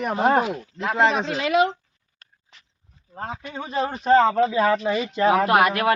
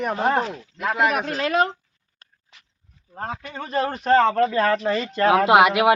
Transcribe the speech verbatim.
અમને તો લાકડી લઈ લઉં. લાકડી શું જરૂર છે? આપડે બે હાથ નહીં ચાર હાથ.